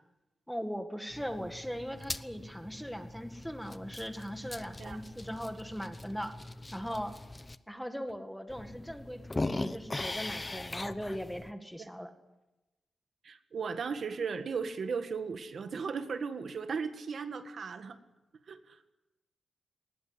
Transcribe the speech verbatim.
哦，我不是，我是因为它可以尝试两三次嘛，我是尝试了两三次之后就是满分的，然后，然后就我我这种是正规途径，就是直接满分，然后就也被他取消了。我当时是六十、六十、五十，我最后的分是五十，我当时天都塌了。